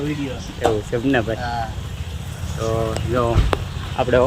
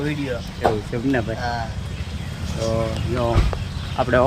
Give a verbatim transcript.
Video એવું છે ને ભાઈ. હા તો જો આપણે